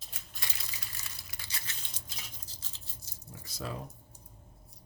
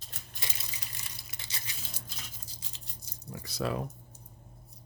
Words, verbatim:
like so.